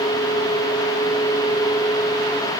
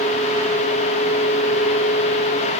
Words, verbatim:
(no speech)